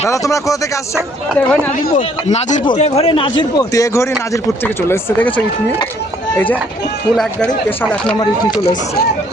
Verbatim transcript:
দাদা তোমরা কোথা থেকে আসছো? নাজিরপুর। নাজিরপুর তেঘরি নাজিরপুর তেঘরি নাজিরপুর থেকে চলে এসছে। দেখেছো ইট নিয়ে, এই যে ফুল এক গাড়ি স্পেশাল এক নম্বর ইট নিয়ে চলে এসছে।